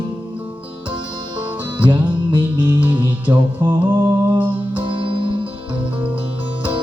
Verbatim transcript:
ยังไม่มีเจ้าของ